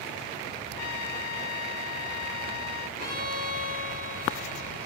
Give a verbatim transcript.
(no speech)